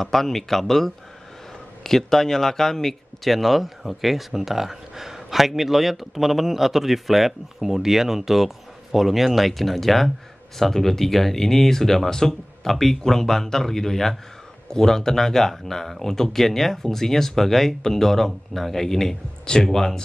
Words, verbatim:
mic kabel. Kita nyalakan mic channel. Oke, sebentar. High mid low nya teman-teman atur di flat. Kemudian untuk volumenya naikin aja satu dua tiga. Ini sudah masuk tapi kurang banter gitu ya, kurang tenaga. Nah, untuk gainnya fungsinya sebagai pendorong. Nah, kayak gini. Check one